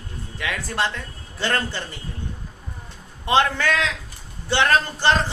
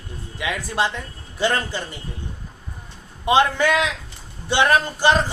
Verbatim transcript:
जाहिर सी बात है गर्म करने के लिए, और मैं गर्म कर